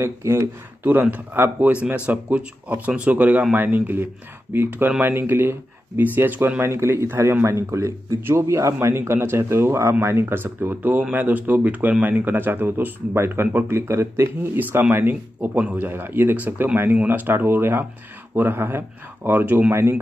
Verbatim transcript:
तुरंत आपको इसमें सब कुछ ऑप्शन शो करेगा माइनिंग के लिए, बिटकॉइन माइनिंग के लिए, बीसीएच कॉइन माइनिंग के लिए, इथेरियम माइनिंग के लिए, जो भी आप माइनिंग करना चाहते हो आप माइनिंग कर सकते हो। तो मैं दोस्तों बिटकॉइन माइनिंग करना चाहते हो तो बिटकॉइन पर क्लिक करते ही इसका माइनिंग ओपन हो जाएगा। ये देख सकते हो माइनिंग होना स्टार्ट हो रहा हो रहा है और जो माइनिंग